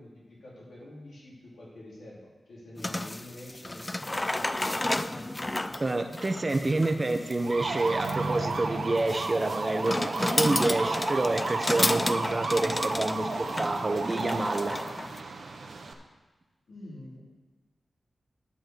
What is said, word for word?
moltiplicato per undici più qualche riserva, cioè stai uh, te senti, che ne pensi invece a proposito di dieci, ora magari lui non dieci, però ecco c'è molto un giocatore che sta dando spettacolo, di Yamal.